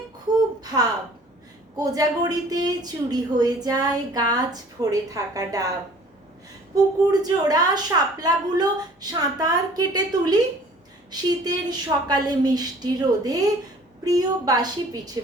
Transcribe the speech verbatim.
খুব ভাব, কোজাগরিতে চুরি হয়ে যায় গাছ ভরে থাকা ডাব। পুকুর জোড়া শাপলাগুলো সাঁতার কেটে তুলি, শীতের সকালে মিষ্টি রোদে প্রিয় বাসি পিঠে